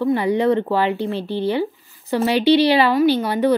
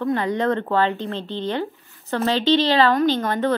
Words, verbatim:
நல்ல ஒரு quality material. So மெட்டீரியலாகவும் நீங்கள் வந்து ஒரு